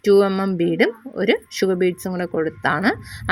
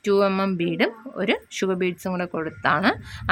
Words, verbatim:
to M M ബീഡും ഒരു sugar ബീഡ്സും കൂടെ കൊടുത്താണ്